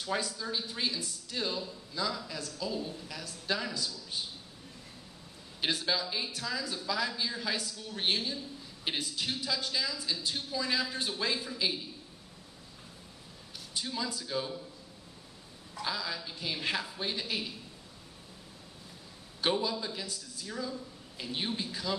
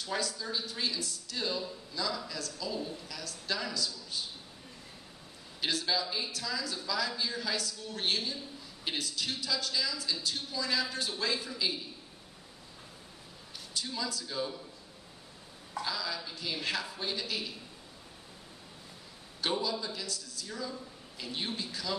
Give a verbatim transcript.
twice thirty-three, and still not as old as dinosaurs. It is about eight times a five-year high school reunion. It is two touchdowns and two point-afters away from eighty. Two months ago, I became halfway to eighty. Go up against a zero, and you become